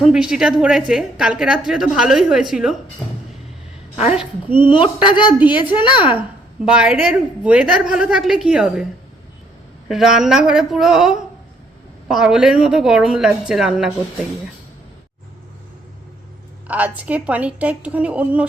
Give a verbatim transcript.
এখন বৃষ্টিটা ধরেছে, কালকে রাত্রে তো ভালোই হয়েছিল। আর গুমোটটা যা দিয়েছে না, বাইরের ওয়েদার ভালো থাকলে কি হবে, রান্নাঘরে পুরো পাগলের মতো গরম লাগছে রান্না করতে গিয়ে। আজকে পনিরটা একটুখানি অন্য